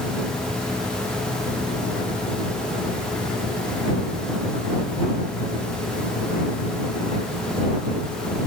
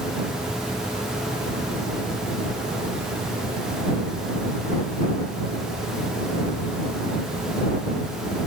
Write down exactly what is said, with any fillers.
(no speech)